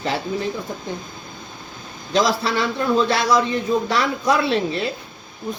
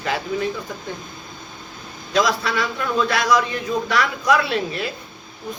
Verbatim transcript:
शिकायत भी नहीं कर सकते हैं। जब स्थानांतरण हो जाएगा और ये योगदान कर लेंगे, उस